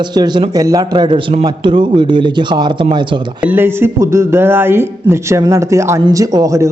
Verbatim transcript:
ഇൻവെസ്റ്റേഴ്സിനും എല്ലാ ട്രേഡേഴ്സിനും മറ്റൊരു വീഡിയോയിലേക്ക് ഹാർദമായ സ്വാഗതം. എൽ ഐ സി പുതുതായി നിക്ഷേപം നടത്തിയ അഞ്ച് ഓഹരികൾ